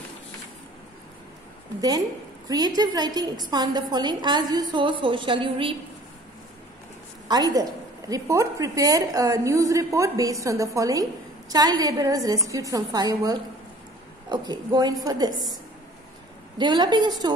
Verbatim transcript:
Then creative writing expand the following: as you sow, so shall you reap. Either report, prepare a news report based on the following: child laborers rescued from firework. Okay, go in for this. Developing a story